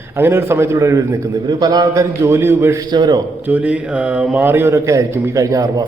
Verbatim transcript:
അങ്ങനെ ഒരു സമയത്തിലൂടെ ഇവർ നിൽക്കുന്നത്. ഇവർ പല ആൾക്കാരും ജോലി ഉപേക്ഷിച്ചവരോ ജോലി മാറിയവരൊക്കെ ആയിരിക്കും ഈ കഴിഞ്ഞ ആറ് മാസം